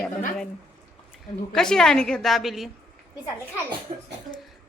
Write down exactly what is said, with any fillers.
कशी आहे आणि दाबेली